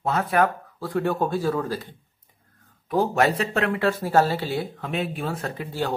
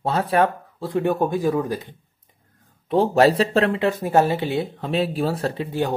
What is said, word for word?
वहां से आप उस वीडियो को भी जरूर देखें। तो वाइल्ड सेट पैरामीटर्स निकालने के लिए हमें एक गिवन सर्किट दिया हुआ